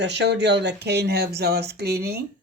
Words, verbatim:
I showed you all that Kane helps I was cleaning.